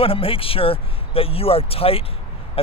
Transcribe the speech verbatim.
want to make sure that you are tight